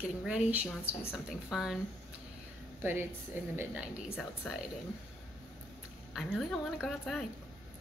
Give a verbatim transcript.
getting ready. She wants to do something fun, but it's in the mid nineties outside and I really don't want to go outside.